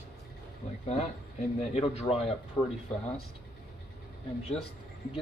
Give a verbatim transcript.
like that, and then it'll dry up pretty fast. And just